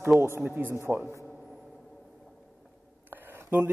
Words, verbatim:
bloß mit diesem Volk.